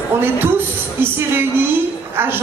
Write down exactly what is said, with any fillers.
On est tous ici réunis à